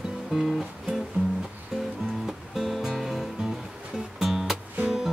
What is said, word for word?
(no speech)